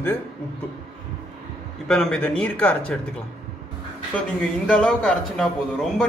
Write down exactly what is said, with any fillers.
இது உப்பு. இப்போ நம்ம இதை நீருக்கு அரைச்சி எடுத்துக்கலாம். ஸோ நீங்கள் இந்த அளவுக்கு அரைச்சினா போதும். ரொம்ப